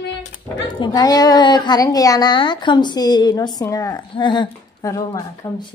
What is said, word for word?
Oke, kharen gaya na, खोमसि न' सिङा, Roma खोमसि.